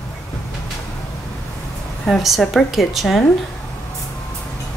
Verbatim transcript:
have a separate kitchen.